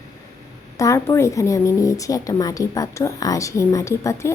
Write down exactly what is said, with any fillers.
তারপর এখানে আমি নিয়েছি একটা মাটির পাত্র, আর সেই মাটির পাত্রে